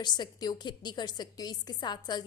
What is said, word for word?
कर सकते हो, खेती कर सकते हो। इसके साथ साथ